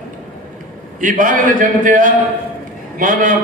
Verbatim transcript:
ಈ ಭಾಗದ ಜನತೆಯ ಮಾನ